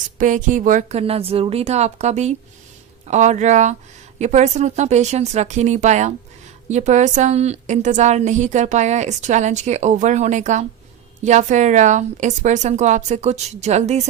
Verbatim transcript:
इस पे ही वर्क करना जरूरी था आपका भी। और ये पर्सन उतना पेशेंस रख ही नहीं पाया, ये पर्सन इंतजार नहीं कर पाया इस चैलेंज के ओवर होने का, या फिर इस पर्सन को आपसे कुछ जल्दी से